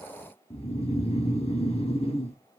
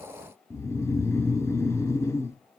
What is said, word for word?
(no speech)